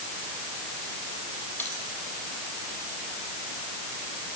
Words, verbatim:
(no speech)